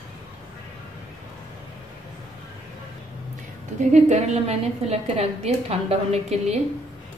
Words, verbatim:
तो देखिए करेला मैंने फैला के रख दिया ठंडा होने के लिए।